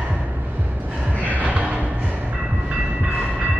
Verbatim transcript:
(no speech)